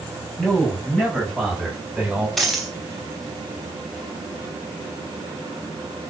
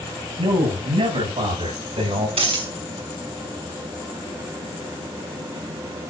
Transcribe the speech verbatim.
No, never, father, they all